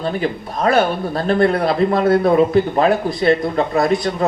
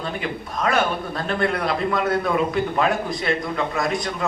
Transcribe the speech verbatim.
ನನಗೆ ಬಹಳ ಒಂದು ನನ್ನ ಮೇಲೆ ಅಭಿಮಾನದಿಂದ ಅವರು ಒಪ್ಪಿದ್ದು ಬಹಳ ಖುಷಿ ಆಯಿತು. ಡಾಕ್ಟರ್ ಹರಿಶ್ಚಂದ್ರ